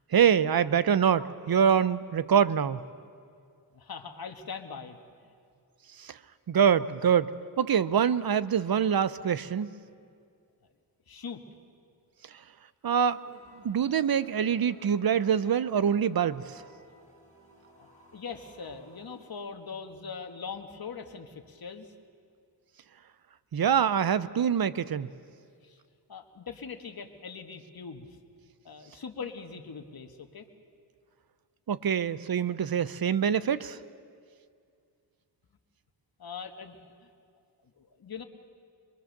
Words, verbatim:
Hey, I better not. You're on record now. I'll stand by it. Good, good. Okay, one. I have this one last question. Shoot. Uh, do they make L E D tube lights as well, or only bulbs? Yes, uh, you know, for those uh, long fluorescent fixtures, Yeah, I have two in my kitchen. uh, definitely get L E D tubes. Uh, super easy to replace, okay? Okay, so you mean to say same benefits? Uh, and, you know,